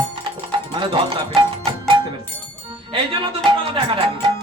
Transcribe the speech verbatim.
মানে ধর চাপে, বুঝতে পেরেছি? এই জন্য তুমি বলো দেখা ডাকি।